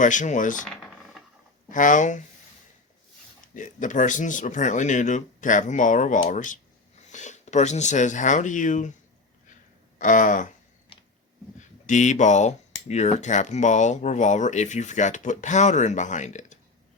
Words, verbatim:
question was how the person's apparently new to cap and ball revolvers. The person says, how do you uh, de-ball your cap and ball revolver if you forgot to put powder in behind it?